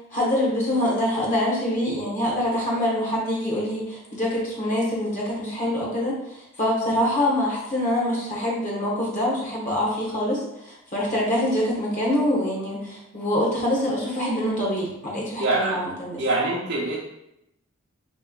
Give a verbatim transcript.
هاقدر ألبسه هاقدر هاقدر أمشي بيه، يعني هاقدر أتحمل إنه حد ييجي يقول لي الجاكيت مش مناسب، الجاكيت مش حلو أو كده، فبصراحة أمّا حسيت إن أنا مش هاحب الموقف ده، مش هاحب أقع فيه خالص، فرُحت رجعت الجاكيت مكانه ويعني وقُلت خلاص هابقى أشوف واحد بينه طويل، ما لقيتش واحد يع طويل عامةً لسه. يعني أنتِ لقيتِ